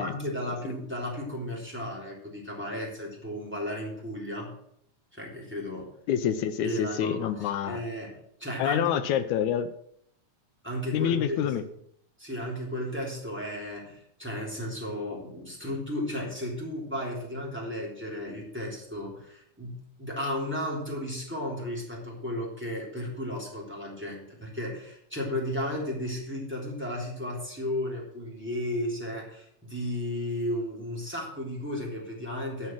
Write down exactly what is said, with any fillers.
Anche dalla più dalla più commerciale, ecco, di caparezza, tipo un Ballare in Puglia, cioè che credo Sì, sì, sì, sì, che sì, la sì, no, roba ma... ehm, cioè Eh, no, no, anche certo, in real- anche dimmi, quel dimmi, scusami. testo, sì, anche quel testo è, cioè nel senso, struttu- cioè se tu vai effettivamente a leggere il testo, ha un altro riscontro rispetto a quello che, per cui lo ascolta la gente, perché c'è praticamente descritta tutta la situazione pugliese di un sacco di cose che effettivamente